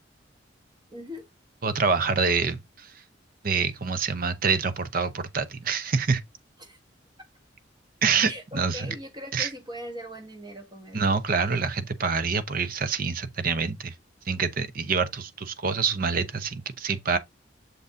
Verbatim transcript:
Ujú. O trabajar de, de, ¿cómo se llama? Teletransportador portátil. No Ok, sé. yo creo que sí puedes hacer buen dinero con eso. No, claro, la gente pagaría por irse así instantáneamente, sin que te, y llevar tus, tus cosas, sus maletas, sin que sin pagar.